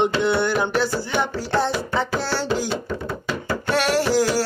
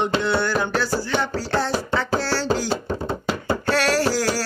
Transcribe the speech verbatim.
Good, I'm just as happy as I can be. Hey, hey.